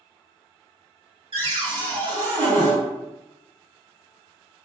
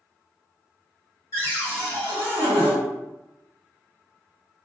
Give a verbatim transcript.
(no speech)